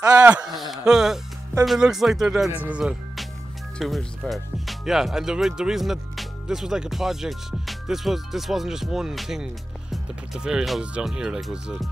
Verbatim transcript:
Ah, and it looks like they're dancing as well. Two meters apart. Yeah, and the re the reason that this was like a project, this was this wasn't just one thing that put the fairy houses down here. Like it was a